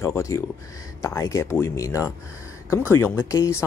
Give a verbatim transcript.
咗嗰條帶嘅背面啦。咁佢用嘅機芯